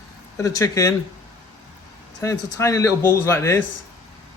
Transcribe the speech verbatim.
Look at the chicken. Turn into tiny little balls like this.